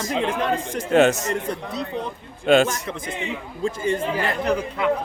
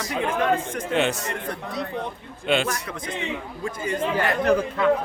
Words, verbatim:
I'm thinking it's not a system, yes. It is a default yes. lack of a system, which is not...